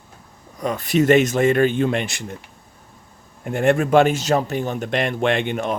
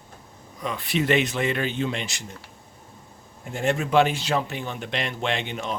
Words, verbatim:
a few days later you mention it. And then everybody's jumping on the bandwagon of